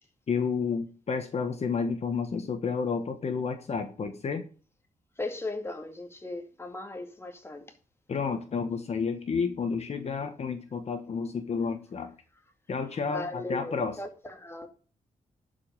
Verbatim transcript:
Eu peço para você mais informações sobre a Europa pelo WhatsApp, pode ser? Fechou então, a gente amarra isso mais tarde. Pronto, então eu vou sair aqui. Quando eu chegar, eu entro em contato com você pelo WhatsApp. Tchau, tchau. Até a Valeu, próxima. tchau, tchau.